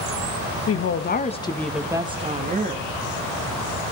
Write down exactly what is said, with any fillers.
We hold ours to be the best on earth.